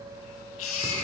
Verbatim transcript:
(no speech)